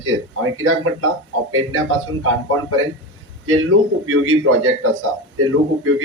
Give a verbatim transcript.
हांवें कित्याक म्हटलां हांव पेडण्यां पासून काणकोण पर्यंत जे लोक उपयोगी प्रोजेक्ट आसा ते लोक उपयोगी